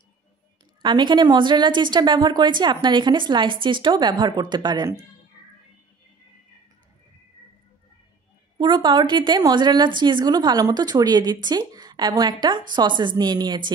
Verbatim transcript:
আমি এখানে মজরেলা চিজটা ব্যবহার করেছি, আপনারা এখানে স্লাইস চিজটাও ব্যবহার করতে পারেন। পুরো পাউরুটিতে মজরেলা চিজগুলো ভালো মতো ছড়িয়ে দিচ্ছি এবং একটা সসেজ নিয়ে নিয়েছি।